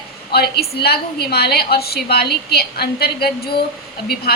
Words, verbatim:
और इस लघु हिमालय और शिवालिक के अंतर्गत जो विभाग